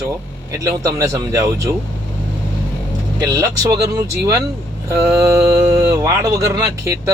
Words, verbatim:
તો એટલે હું તમને સમજાવું છું કે લક્ષ વગરનું જીવન વાડ વગરના ખેતર